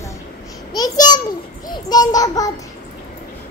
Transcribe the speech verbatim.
Then the